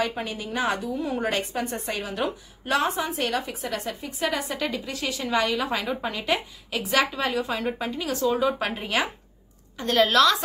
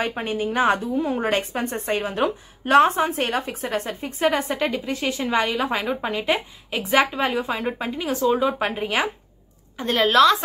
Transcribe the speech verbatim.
Provide பண்ணிருந்தீங்கன்னா அதுவும் உங்களோட expenses side வந்துரும். Loss on sale of fixed asset, fixed asset depreciation value எல்லாம் find out பண்ணிட்டு எக்ஸாக்ட் வேல்யூ ஃபைண்ட் அவுட் பண்ணிட்டு நீங்க சோல்ட் அவுட் பண்றீங்க. அதுல லாஸ்